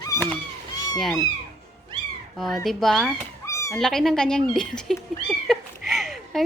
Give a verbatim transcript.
Mm. Yan. O, diba? Ang laki ng kanyang didi.